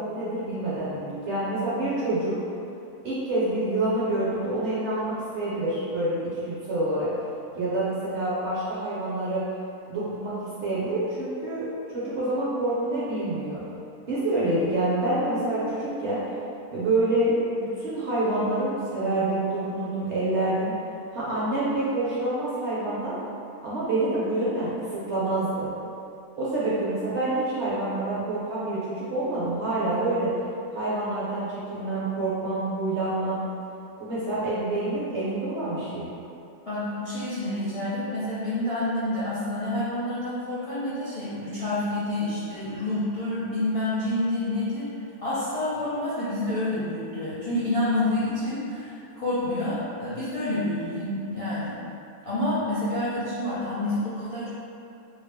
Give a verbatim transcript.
nedir bilmeden büyüdük. Yani mesela bir çocuk ilk kez bir yılanı gördüğünde onu eline almak isteyebilir, böyle bir içgüdüsel olarak. Ya da mesela başka hayvanlara dokunmak isteyebilir. Çünkü çocuk o zaman korku ne bilmiyor. Biz de öyleydik. Yani ben mesela çocukken böyle bütün hayvanları severdim, dokundum, ellerdim. Ha, annem pek hoşlanmaz hayvandan ama beni de bu yönden kısıtlamazdı. O sebeple mesela ben hiç hayvanlardan korkan bir çocuk olmadım. Hala öyle. Hayvanlardan çekinmem, korkmam, huylanmam. Bu mesela ebeveynin elinde olan bir şey. Ben şey için rica ediyorum. Mesela benim de annem de aslında ne hayvanlardan korkar ne de şey üç harflidir, işte ruhtur, bilmem cindir, nedir. Asla korkmaz ve bizi de öyle büyüttü. Çünkü inanmadığı için korkmuyor. Biz de öyle büyüdük yani. Ama mesela bir arkadaşım vardı, annesi o kadar çok